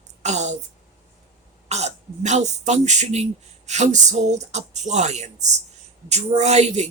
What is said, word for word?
of a malfunctioning household appliance driving